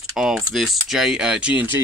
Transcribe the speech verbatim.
of this J uh, G and G